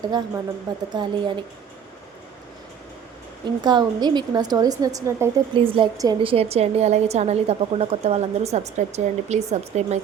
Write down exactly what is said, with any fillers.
మనం బతకాలి అని. ఇంకా ఉంది. మీకు నా స్టోరీస్ నచ్చినట్టయితే ప్లీజ్ లైక్ చేయండి, షేర్ చేయండి. అలాగే ఛానల్ని తప్పకుండా కొత్త వాళ్ళందరూ సబ్స్క్రైబ్ చేయండి. Please subscribe my